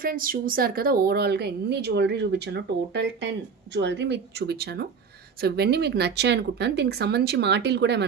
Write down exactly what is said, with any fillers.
Friends చూసారు కదా ఓవరాల్గా ఎన్ని జ్యువెలరీ చూపించాను, టోటల్ టెన్ జ్యువెలరీ మీకు చూపించాను. సో ఇవన్నీ మీకు నచ్చాయి అనుకుంటున్నాను. దీనికి సంబంధించి మాటిల్ కూడా